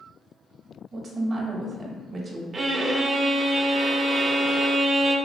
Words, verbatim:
What's the matter with him, Mitchell?